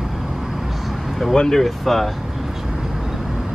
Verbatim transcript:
I wonder if uh,